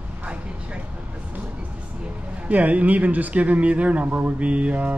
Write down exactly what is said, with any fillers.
I can check the facilities to see if they have. Yeah, and even just giving me their number would be uh,